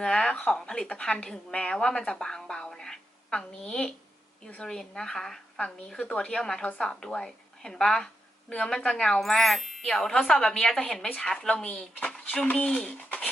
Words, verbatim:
เนื้อของผลิตภัณฑ์ถึงแม้ว่ามันจะบางเบานะฝั่งนี้ยูซูรินนะคะฝั่งนี้คือตัวที่เอามาทดสอบด้วยเห็นปะเนื้อมันจะเงามากเดี๋ยวทดสอบแบบนี้จะเห็นไม่ชัดเรามีจูนี่